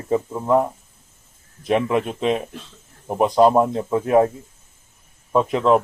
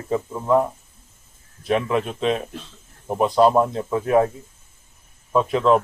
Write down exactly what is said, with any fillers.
ಕಾರ್ಯಕರ್ತರನ್ನ ಜನರ ಜೊತೆ ಒಬ್ಬ ಸಾಮಾನ್ಯ ಪ್ರಜೆಯಾಗಿ ಪಕ್ಷದ